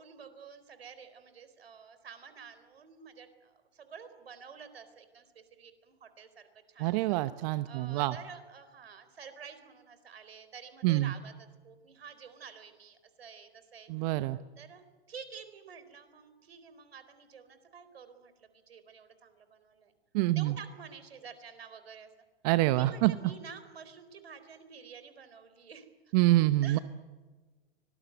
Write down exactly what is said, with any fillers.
बघून सगळ्या रे म्हणजे अ, सामान आणून माझ्या अ, सगळं बनवलं तसं एकदम स्पेसिफिक एकदम हॉटेलसारखं अरे छानसं. वाह! छान, छान. अ, वाह! तर अ, हां, सरप्राईज म्हणून असं आले. तरी मग ते हं. रागातच खूप, मी "हां, जेवून आलोय मी." असं आहे, तसं आहे. बरं. तर ठीक आहे, मी म्हटलं, "मग ठीक आहे, मग आता मी जेवणाचं काय करू?" म्हटलं, "मी जेवण एवढं चांगलं बनवलंय. हं, देऊन हं. टाक म्हणे शेजारच्यांना वगैरे असं." अरे मी वाह! म्हटलं, "मी ना मशरूमची भाजी आणि बिर्याणी बनवली आहे." हं, हं, हं. मग?